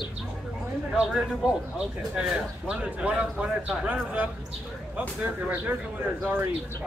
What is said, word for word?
No, we're going to do both. Okay. Yeah, yeah. One at a time. One, one at a time. Runners up. Up there. There's the one that's already...